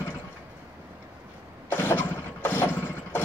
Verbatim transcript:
(no speech)